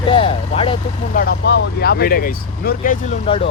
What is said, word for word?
వాడే తుక్కు ఉన్నాడప్ప ఒక యాభై నూరు కేజీలు ఉన్నాడు.